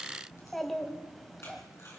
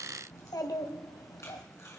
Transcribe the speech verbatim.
Aduh.